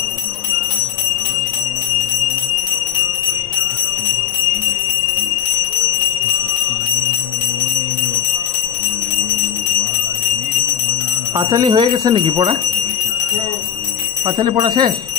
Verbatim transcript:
পাঁচালি হয়ে গেছে নাকি পড়া? পাঁচালি পড়া শেষ?